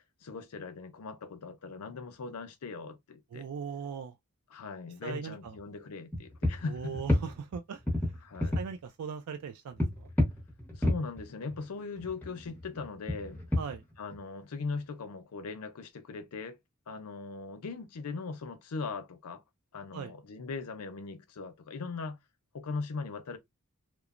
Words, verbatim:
過ごしてる間に困ったことあったら何でも相談してよって言っおて。お。はい、実ベンちゃんって際何か呼んでくれって言って。おお。実はい。際何か相談されたりしたんですか？そうなんですよね。やっぱそういう状況を知ってたので、はい。あの、次の日とかもこう連絡してくれて、あの、現地でのそのツアーとか、あはい。の、ジンベエザメを見に行くツアーとか、いろんな他の島に渡る